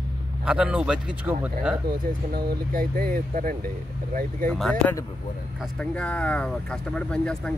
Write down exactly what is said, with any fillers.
అతను నువ్వు బతికించుకోకపోతే చేసుకున్న వాళ్ళకి అయితే ఇస్తారండి. రైతుకి మాట్లాడి కష్టంగా కష్టపడి పని చేస్తాం